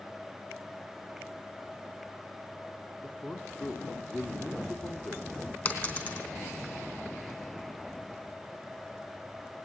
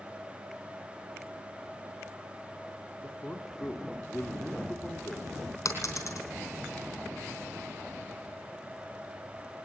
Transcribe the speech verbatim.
The first program will move to control.